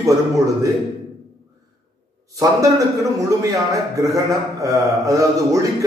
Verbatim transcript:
வரும்பொழுது சந்திரனுக்குன்னு முழுமையான கிரகணம், அதாவது ஒளி